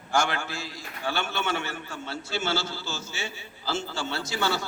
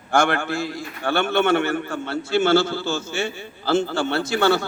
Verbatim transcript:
కాబట్టి ఈ స్థలంలో మనం ఎంత మంచి మనసు తోస్తే అంత మంచి మనసు